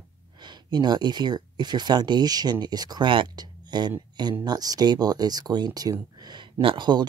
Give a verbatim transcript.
You know, if your if your foundation is cracked and and not stable, it's going to not hold